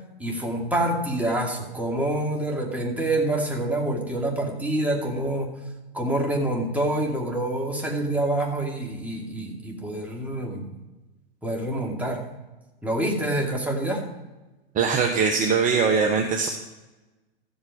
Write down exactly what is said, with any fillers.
y fue un partidazo, como de repente el Barcelona volteó la partida, como, como remontó y logró salir de abajo y, y- y- y poder, poder remontar. ¿Lo viste de casualidad? Claro que sí lo vi, obviamente